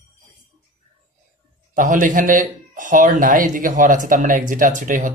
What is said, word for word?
তাহলে এখানে হর নাই, এদিকে হর আছে, তার মানে এক যেটা আছে সেটাই হচ্ছে